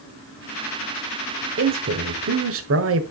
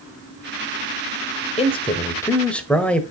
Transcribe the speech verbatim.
Instantly, two spry